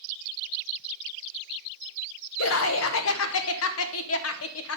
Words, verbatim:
Ay, ay, ay, ay, ay, ay.